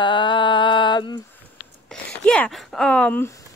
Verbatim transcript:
Um, yeah, um...